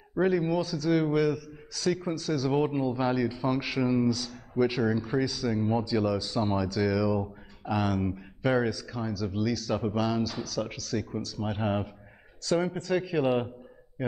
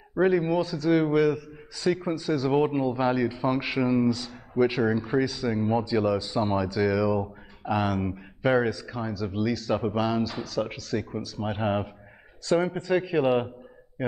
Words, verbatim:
Really more to do with sequences of ordinal valued functions which are increasing modulo some ideal, and various kinds of least upper bounds that such a sequence might have. So in particular,